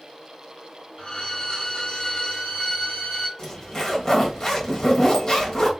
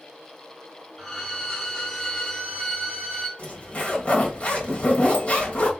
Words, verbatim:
(no speech)